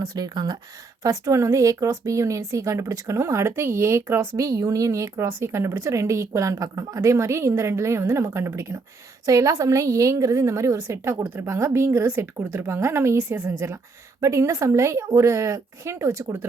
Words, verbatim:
சொல்லியிருக்காங்க. First one வந்து A cross B union C கண்டுபிடிச்சிக்கணும். அடுத்து A cross B union A cross C கண்டுபிடிச்சி ரெண்டு ஈக்குவலான்னு பார்க்கணும். அதே மாதிரி இந்த ரெண்டுலையும் வந்து நம்ம கண்டுபிடிக்கணும். ஸோ எல்லா சம்லையும் ஏங்கிறது இந்த மாதிரி ஒரு செட்டாக கொடுத்துருப்பாங்க, பிங்கிறது செட் கொடுத்துருப்பாங்க, நம்ம ஈஸியாக செஞ்சிடலாம். பட் இந்த சம்மில் ஒரு ஹிண்ட் வச்சு கொடுத்துருப்பாங்க.